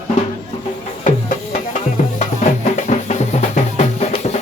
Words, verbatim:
(no speech)